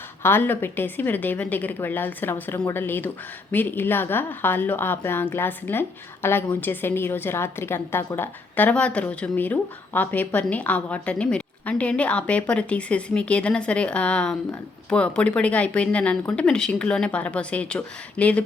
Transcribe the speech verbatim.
హాల్లో పెట్టేసి మీరు దేవుని దగ్గరికి వెళ్ళాల్సిన అవసరం కూడా లేదు. మీరు ఇలాగా హాల్లో ఆ గ్లాసుని అలాగే ఉంచేసేయండి ఈరోజు రాత్రికి అంతా కూడా. తర్వాత రోజు మీరు ఆ పేపర్ని ఆ వాటర్ని మీరు అంటే అండి ఆ పేపర్ తీసేసి మీకు ఏదైనా సరే పొడి పొడిగా అయిపోయిందని అనుకుంటే మీరు షింక్లోనే పారపోసేయచ్చు. లేదు